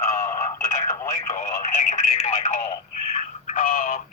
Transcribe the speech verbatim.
Uh, Detective Lakeville, thank you for taking my call. Uh,